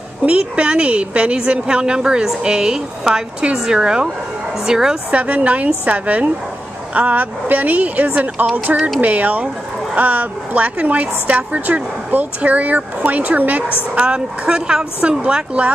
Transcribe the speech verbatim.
Meet Benny. Benny's impound number is A five two zero, zero seven nine seven. Uh, Benny is an altered male, uh, black and white Staffordshire Bull Terrier Pointer mix. Um, could have some black lab